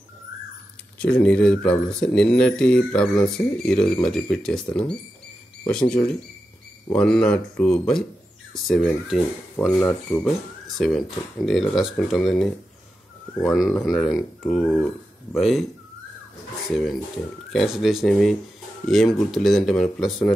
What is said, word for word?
చూడండి ఈరోజు ప్రాబ్లమ్స్ నిన్నటి ప్రాబ్లమ్స్ ఈరోజు మరి రిపీట్ చేస్తాను. క్వశ్చన్ చూడండి, one not two by seventeen one not two by seventeen అంటే ఇలా రాసుకుంటాం దాన్ని one hundred and two by seventeen. Cancellation ఏమి ఏం గుర్తులేదంటే మనకు ప్లస్